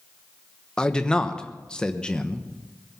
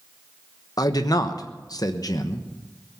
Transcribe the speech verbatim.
"I did not," said Jim.